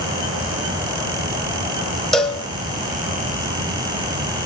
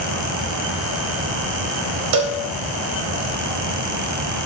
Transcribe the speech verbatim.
(no speech)